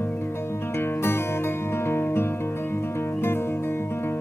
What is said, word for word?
(no speech)